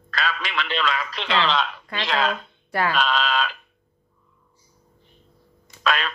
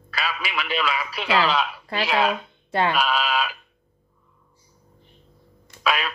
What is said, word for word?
ครับไม่เหมือนเดิมหรอครับคือเอาละนี่ก็จะไป